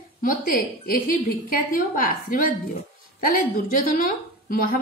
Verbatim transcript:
मते एही भिक्षा दियो बा आशीर्वाद दियो। ताले दुर्योधन महाभारत